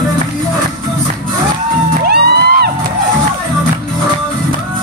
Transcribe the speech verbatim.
(no speech)